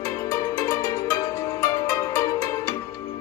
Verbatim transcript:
(no speech)